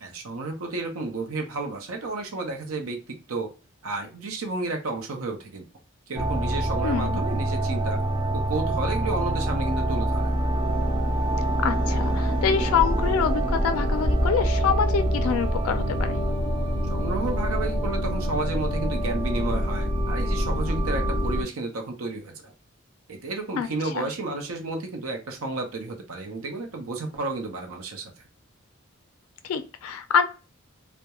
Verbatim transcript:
হ্যাঁ, সংগ্রহের প্রতি এরকম গভীর ভালোবাসা এটা অনেক সময় দেখা যায় ব্যক্তিত্ব আর দৃষ্টিভঙ্গির একটা অংশ হয়ে ওঠে কিন্তু। কেউ এরকম নিজের সংগ্রহের হুম। মাধ্যমে নিজের চিন্তা ও কৌতূহল এগুলো অন্যদের সামনে কিন্তু তুলে ধরে। আচ্ছা। তো এই সংগ্রহের অভিজ্ঞতা ভাগাভাগি করলে সমাজের কি ধরনের উপকার হতে পারে? সংগ্রহ ভাগাভাগি করলে তখন সমাজের মধ্যে কিন্তু জ্ঞান বিনিময় হয় আর এই যে সহযোগিতার একটা পরিবেশ কিন্তু তখন তৈরি হয়ে যায়। এতে এরকম ভিন্ন আচ্ছা। বয়সী মানুষের মধ্যে কিন্তু একটা সংলাপ তৈরি হতে পারে এবং দেখবেন একটা বোঝাপড়াও কিন্তু বাড়ে মানুষের সাথে। ঠিক। আর